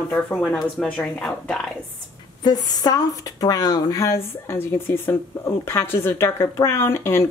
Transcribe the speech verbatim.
from when I was measuring out dyes. This soft brown has, as you can see, some patches of darker brown and